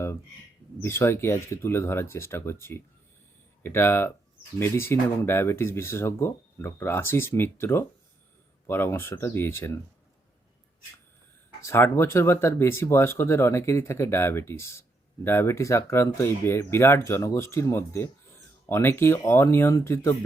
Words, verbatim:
বিষয়কে আজকে তুলে ধরার চেষ্টা করছি। এটা মেডিসিন এবং ডায়াবেটিস বিশেষজ্ঞ ডক্টর আশিস মিত্র পরামর্শটা দিয়েছেন। ষাট বছর বা তার বেশি বয়স্কদের অনেকেরই থাকে ডায়াবেটিস। ডায়াবেটিস আক্রান্ত এই বিরাট জনগোষ্ঠীর মধ্যে অনেকেই অনিয়ন্ত্রিত